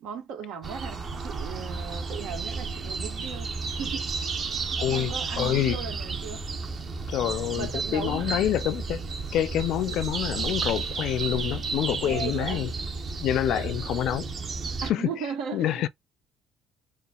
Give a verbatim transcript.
Món tự hào nhất là chị tự hào nhất là chị nấu bún riêu. Ôi ơi, trời ơi, cái, cái món đấy là cái cái cái cái món cái món là món ruột của em luôn đó, món ruột của em với má em, cho nên là em không có nấu.